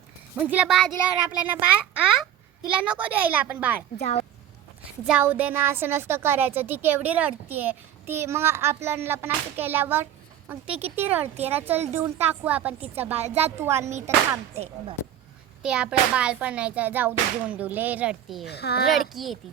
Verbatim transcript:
मग तिला बाळ दिल्यावर आपल्याला बाळ आ तिला नको द्यायला आपण बाळ. जाऊ जाऊ दे ना, असं नसतं करायचं. ती केवढी रडतीये ती, मग आपल्याला पण असं केल्यावर मग ती किती रडतीये ना. चल देऊन टाकू आपण तिचं बाळ. जा तू आणि मी इथं थांबते. बरं ते आपलं बाळ पण नाही, जाऊ दे देऊन देऊ. लय रडतीये, रडकी आहे ती.